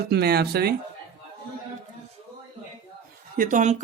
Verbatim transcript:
में आप सभी, ये तो हम